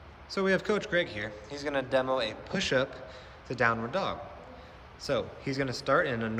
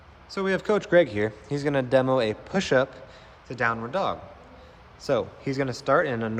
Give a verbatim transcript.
So we have Coach Greg here. He's gonna demo a push-up to downward dog. So he's gonna start in a